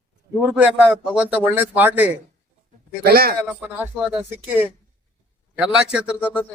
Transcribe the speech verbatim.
ಇವ್ರಿಗೂ ಎಲ್ಲ ಭಗವಂತ ಒಳ್ಳೇದ್ ಮಾಡ್ಲಿ, ಎಲ್ಲಪ್ಪನ ಆಶೀರ್ವಾದ ಸಿಕ್ಕಿ ಎಲ್ಲಾ ಕ್ಷೇತ್ರದಲ್ಲೂ